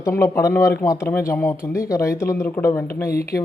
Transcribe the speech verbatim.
గతంలో పడని వారికి మాత్రమే జమ అవుతుంది. ఇక రైతులందరూ కూడా వెంటనే ఈకే